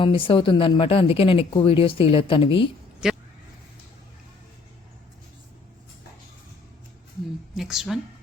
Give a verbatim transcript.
Miss అవుతుంది అనమాట. అందుకే నేను ఎక్కువ వీడియోస్ తీయలేదు తనవి. Next one